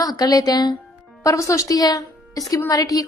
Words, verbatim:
कर लेते हैं। पर वो सोचती है इसकी बीमारी ठीक